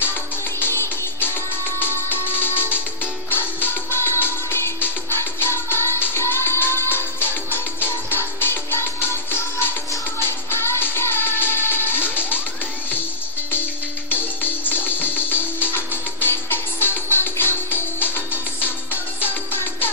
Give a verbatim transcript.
(no speech)